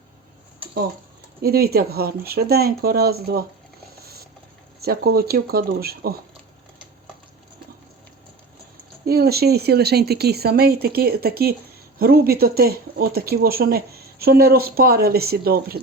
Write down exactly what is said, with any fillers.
О, і дивіться, як гарно. Швиденько, раз, два. Ця колотівка дуже. О. І лишається лише такий самий, такі, такі грубі, то те, отакі, що не, що не розпарилися добре.